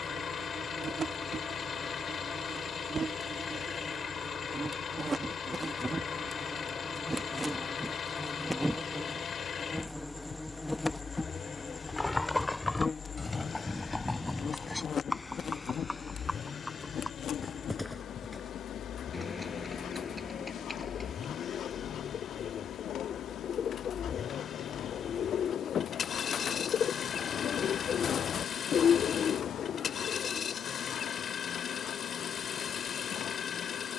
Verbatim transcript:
(no speech)